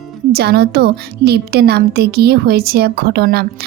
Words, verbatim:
জানো তো লিফটে নামতে গিয়ে হয়েছে এক ঘটনা।